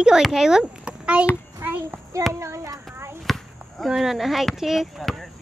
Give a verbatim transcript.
you going, Caleb? I, I going on a hike. Going on a hike too?